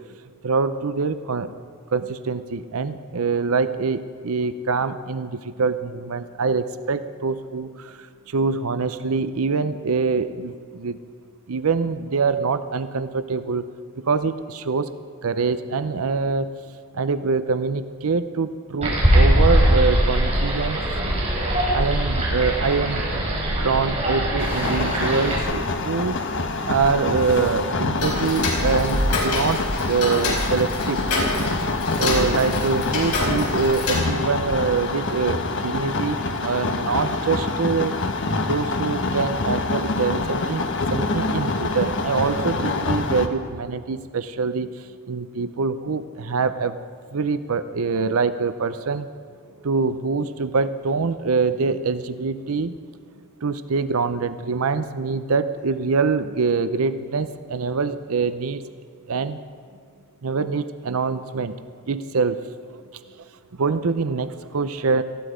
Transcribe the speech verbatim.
throughout to their con- consistency and uh, like a, a calm in difficult moments. I respect those who choose honestly, even uh, the- even they are not uncomfortable, because it shows courage and uh, and if we communicate to truth over uh, confidence. I am uh, I am drawn uh, to individuals who are uh, empathy and do not uh, selective, uh, like uh, who treat uh, everyone uh, with uh, dignity, uh, not just uh, those who can offer them something something in return. I also deeply value humanity, especially in people who have every per, uh, like a person to boost but don't uh, their eligibility to stay grounded reminds me that real uh, greatness never uh, needs and never needs announcement itself. Going to the next question.